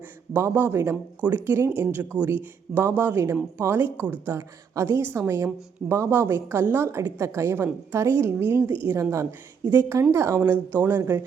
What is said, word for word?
பாபாவிடம் கொடுக்கிறேன் என்று கூறி பாபாவிடம் பாலை கொடுத்தார். அதே சமயம் பாபாவை கல்லால் அடித்த கயவன் தரையில் வீழ்ந்து இறந்தான். இதை கண்ட அவனது தோழர்கள்